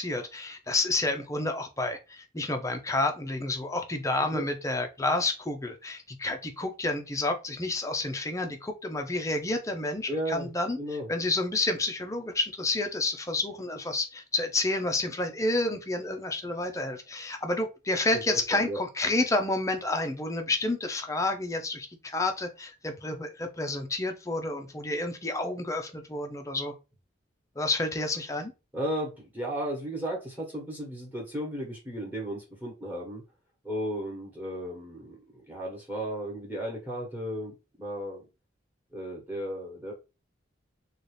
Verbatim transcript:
passiert. Das ist ja im Grunde auch bei nicht nur beim Kartenlegen so, auch die Dame mit der Glaskugel, die ka die guckt ja die saugt sich nichts aus den Fingern, die guckt immer, wie reagiert der Mensch und Ja, kann dann, genau. wenn sie so 'n bisschen psychologisch interessiert ist, versuchen, etwas zu erzählen, was dem vielleicht irgendwie an irgendeiner Stelle weiterhilft. Aber du, dir fällt jetzt Interessant, kein ja. konkreter Moment ein, wo 'ne bestimmte Frage jetzt durch die Karte reprä repräsentiert wurde und wo dir irgendwie die Augen geöffnet wurden oder so? Was fällt dir jetzt nicht ein? Äh, ja, also wie gesagt, das hat so 'n bisschen die Situation widergespiegelt, in der wir uns befunden haben. Und, ähm, ja, das war irgendwie die eine Karte war, äh, der der